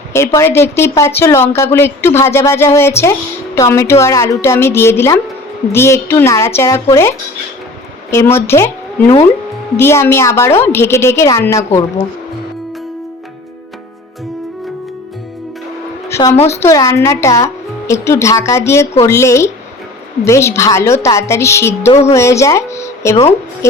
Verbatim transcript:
এরপরে দেখতেই পাচ্ছ লঙ্কাগুলো একটু ভাজা ভাজা হয়েছে। টমেটো আর আলুটা আমি দিয়ে দিলাম, দিয়ে একটু নাড়াচাড়া করে এর মধ্যে নুন দিয়ে আমি আবারও ঢেকে ঢেকে রান্না করব। সমস্ত রান্নাটা একটু ঢাকা দিয়ে করলেই বেশ ভালো তাড়াতাড়ি সিদ্ধ হয়ে যায় এবং